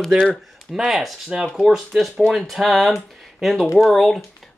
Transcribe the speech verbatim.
their masks. Now, of course, at this point in time in the world,